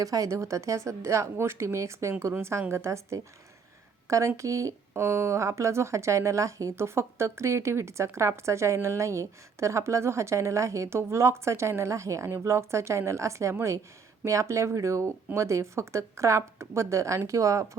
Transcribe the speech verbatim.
फायदे होतात ह्या सध्या गोष्टी मी एक्सप्लेन करून सांगत असते. कारण की आपला जो हा चॅनल आहे तो फक्त क्रिएटिव्हिटीचा क्राफ्टचा चॅनल नाही आहे, तर आपला जो हा चॅनल आहे तो व्लॉगचा चॅनल आहे. आणि व्लॉगचा चॅनल असल्यामुळे मी आपल्या व्हिडिओमध्ये फक्त क्राफ्टबद्दल आणि किंवा